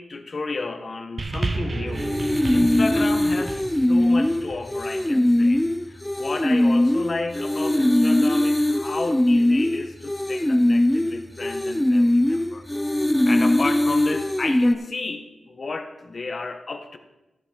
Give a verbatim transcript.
tutorial on something new. Instagram has so much to offer, I can say. What I also like about Instagram is how easy it is to stay connected with friends and family members. And apart from this, I can see what they are up to